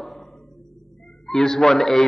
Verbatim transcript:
Is one a